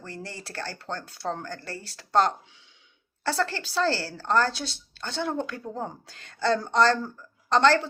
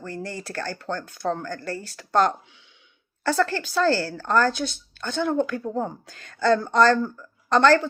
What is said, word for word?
we need to get a point from at least. But as I keep saying, I just, I don't know what people want. Um, I'm, I'm able